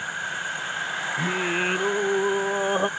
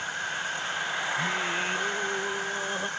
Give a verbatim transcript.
Hero